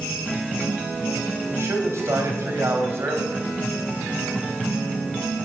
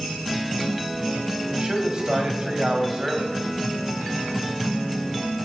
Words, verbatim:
Should have started three hours earlier.